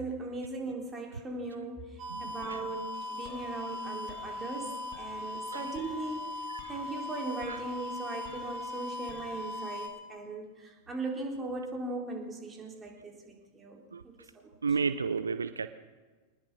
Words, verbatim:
an amazing insight from you about being around others, and certainly thank you for inviting me so I could also share my insights, and I'm looking forward for more conversations like this with you. Thank you so much. Me too. We will catch